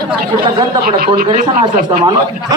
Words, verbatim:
गंध पडत कोण करीस ना असं माणूस